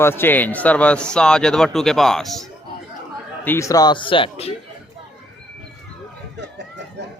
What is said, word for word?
Change service Sajid Wattoo के पास, तीसरा set.